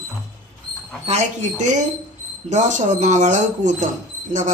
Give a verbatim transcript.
கலக்கிட்டு தோசை மாவு அளவுக்கு ஊற்றணும். இந்த